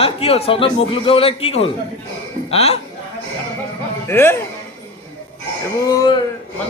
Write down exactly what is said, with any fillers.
কি হ'ল চন্দন মুখ লুকাবলে কি হ'ল হা এই এইবোৰ